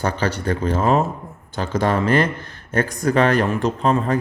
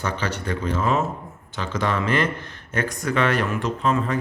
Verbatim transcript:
사까지 되고요. 자, 그 다음에 x가 영도 포함을 하기